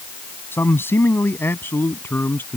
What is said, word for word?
Some seemingly absolute terms